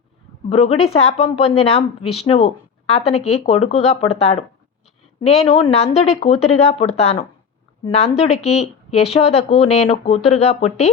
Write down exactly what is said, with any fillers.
భృగుడి శాపం పొందిన విష్ణువు అతనికి కొడుకుగా పుడతాడు. నేను నందుడి కూతురుగా పుడతాను. నందుడికి యశోదకు నేను కూతురుగా పుట్టి